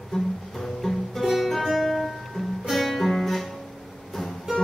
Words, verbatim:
(no speech)